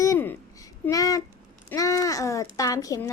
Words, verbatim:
ขึ้นหน้าหน้าเอ่อตามเข็ม